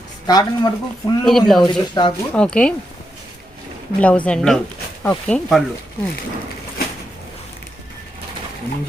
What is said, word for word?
Cotton మటుకు full ఇది blouse stock. Okay blouse అండి. ఓకే పళ్ళు